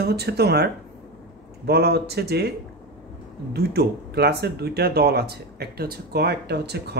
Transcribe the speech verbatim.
হচ্ছে তোমার বলা হচ্ছে যে দুটো ক্লাসের দুইটা দল আছে, একটা হচ্ছে ক একটা হচ্ছে খ।